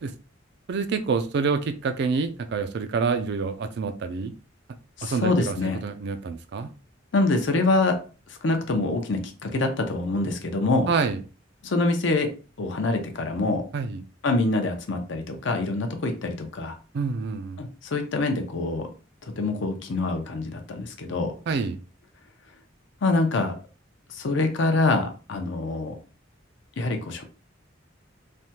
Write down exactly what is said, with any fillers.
です。それで結構それをきっかけに、なんかそれからいろいろ集まったり、あ遊んだそうりとかすることですね。になったんですか？なので、それは少なくとも大きなきっかけだったとは思うんですけども、はい。その店を離れてからも、はい。まあ、みんなで集まったりとか、いろんなとこ行ったりとか、うんうんうん。そういった面でこう、とてもこう気の合う感じだったんですけど、はい。まあなんか、それから、あの、やはりこう、しょ